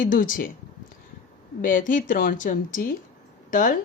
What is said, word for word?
લીધું છે. બે થી ત્રણ ચમચી તલ